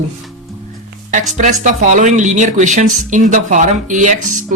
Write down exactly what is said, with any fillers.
express the following linear equations in the form ax